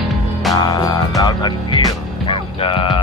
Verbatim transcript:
uh, loud and clear. And uh,